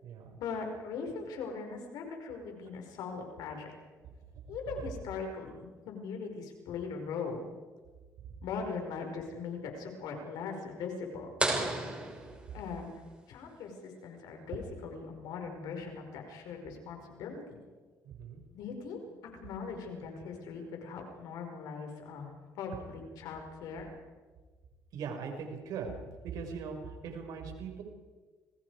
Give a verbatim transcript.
But raising children has never truly been a solo project. Even historically, communities played a role. Modern life just made that support less visible. And childcare systems are basically a modern version of that shared responsibility. Mhm. Do you think acknowledging that history could help normalize uh, public childcare? Yeah, I think it could. Because, you know, it reminds people